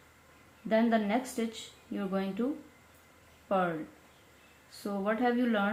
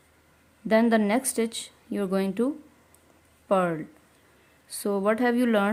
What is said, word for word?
Then the next stitch you're going to purl. So what have you learned?